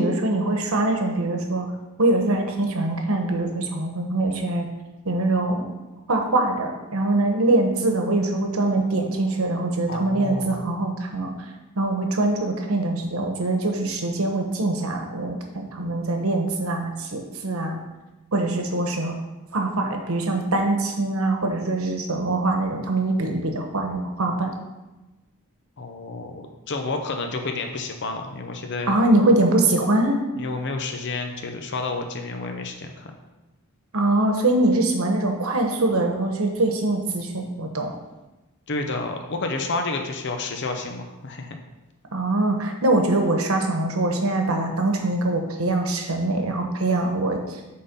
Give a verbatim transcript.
比如说你会刷那种，比如说我有时候还挺喜欢看，比如说小红书上面有些人有那种画画的，然后呢练字的，我有时候会专门点进去，然后觉得他们练的字好好看啊，然后我会专注的看一段时间，我觉得就是时间会静下来的看他们在练字啊、写字啊，或者是说是画画，比如像丹青啊，或者说是水墨画那种，他们一笔一笔的画那种画板。哦，这我可能就会点不喜欢了，因为我现在啊，你会点不喜欢因为我没有时间，这个刷到我界面我也没时间看。啊，所以你是喜欢那种快速的，然后去最新的资讯，我懂。对的，我感觉刷这个就是要时效性嘛。哦，那我觉得我刷小红书，我现在把它当成一个我培养审美，然后培养我